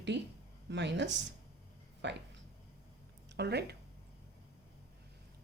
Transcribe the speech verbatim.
fifty minus five. All right.